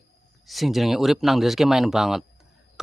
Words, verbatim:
sing jenenge urip nang desa ki main banget.